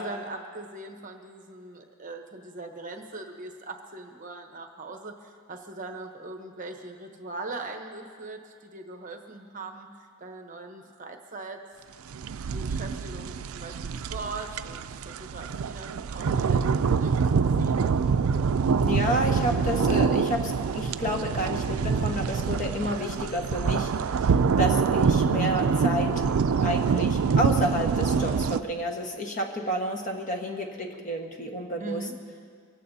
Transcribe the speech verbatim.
Dann abgesehen von, diesem, äh, von dieser Grenze, du gehst achtzehn Uhr nach Hause, hast du da noch irgendwelche Rituale eingeführt, die dir geholfen haben, deine neuen Freizeitbeschäftigungen, zum Beispiel Sport und Fotografie? Ja, ich habe das, äh, ich habe es, ich glaube gar nicht mitbekommen, aber es wurde immer wichtiger für mich, dass ich mehr Zeit eigentlich außerhalb des Jobs verbringe. Also ich habe die Balance dann wieder hingekriegt, irgendwie unbewusst. Mhm.